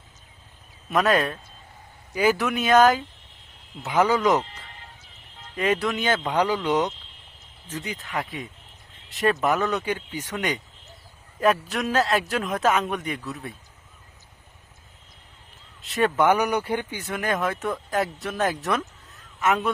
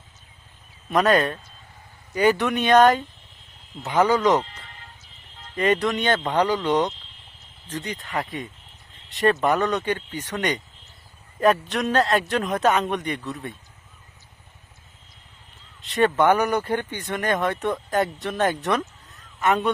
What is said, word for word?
মানে এই দুনিয়ায় ভালো লোক এই দুনিয়ায় ভালো লোক যদি থাকে, সে ভালো লোকের পিছনে একজন না একজন হয়তো আঙ্গুল দিয়ে ঘুরবেই। সে ভালো লোকের পিছনে হয়তো একজন না একজন আঙ্গুল